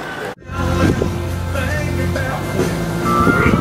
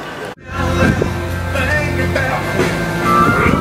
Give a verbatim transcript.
(no speech)